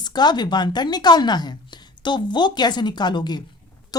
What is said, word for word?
इसका विभवांतर निकालना है। तो वो कैसे निकालोगे?